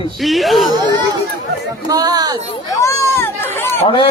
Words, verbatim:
অনেক